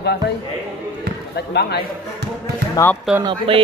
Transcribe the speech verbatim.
Vào đây. Đánh bắn này. Nộp tôi nộp pi.